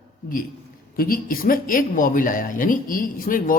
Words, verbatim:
ये, क्योंकि इसमें एक वॉवेल आया, यानी ई इसमें एक